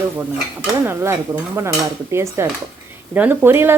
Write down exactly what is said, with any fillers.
போடணும். அப்போ தான் நல்லாயிருக்கும், ரொம்ப நல்லாயிருக்கும், டேஸ்ட்டாக இருக்கும். இதை வந்து பொரியலாக